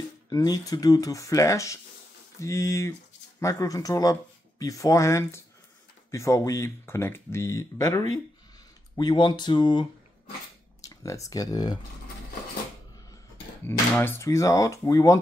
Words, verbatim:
need to do to flash the microcontroller beforehand, before we connect the battery. We want to, let's get a nice tweezer out. We want